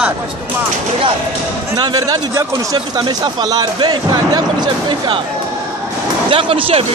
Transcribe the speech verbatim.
Na verdade, o diácono-chefe também está a falar. Vem cá, diácono-chefe, vem cá. Diácono-chefe.